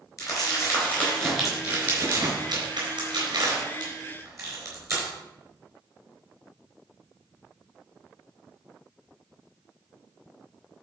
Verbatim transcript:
(no speech)